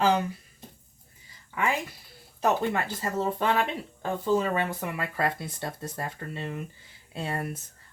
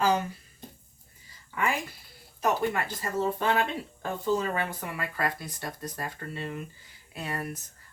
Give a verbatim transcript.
Um, I thought we might just have a little fun. I've been uh, fooling around with some of my crafting stuff this afternoon, and